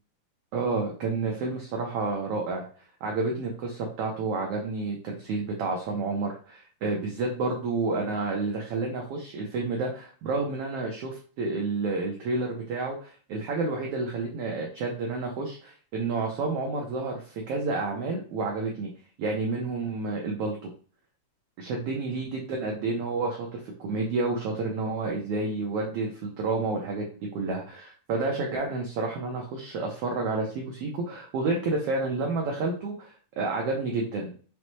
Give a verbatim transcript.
اه، كان فيلم الصراحة رائع. عجبتني القصة بتاعته وعجبني التمثيل بتاع عصام عمر. آه، بالذات برضو انا اللي خلاني اخش الفيلم ده، برغم ان انا شفت ال- التريلر بتاعه. الحاجة الوحيدة اللي خلتني اتشد ان انا اخش انه عصام عمر ظهر في كذا اعمال وعجبتني، يعني منهم البلطو. شدني ليه جدا قد ايه ان هو شاطر في الكوميديا وشاطر ان هو ازاي يودي في الدراما والحاجات دي كلها. فده شجعني الصراحه ان انا اخش اتفرج على سيكو سيكو. وغير كده فعلا لما دخلته آه، عجبني جدا.